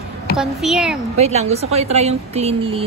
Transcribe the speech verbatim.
Confirm. Wait lang, gusto ko i-try yung cleanly